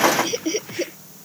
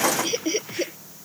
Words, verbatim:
(no speech)